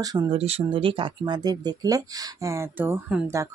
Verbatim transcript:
সুন্দরী সুন্দরী কাকিমাদের দেখলে তো দেখো